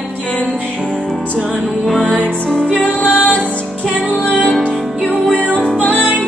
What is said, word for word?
Done once, if you're lost, you can look, you will find